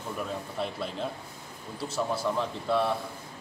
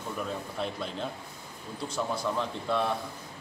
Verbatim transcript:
stakeholder yang terkait lainnya untuk sama-sama kita